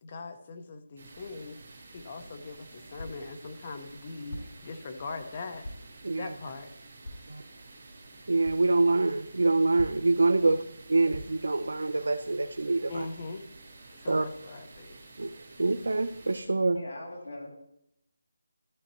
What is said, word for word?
God sends us these things, he also gives us discernment, and sometimes we disregard that, yeah. that part. Yeah, we don't learn. You don't learn. You're going to go again if you don't learn the lesson that you need to learn. Mm-hmm. So that's what I think. Okay, for sure. Yeah, I was going to